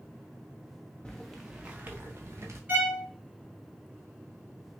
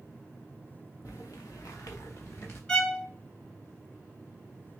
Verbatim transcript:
(no speech)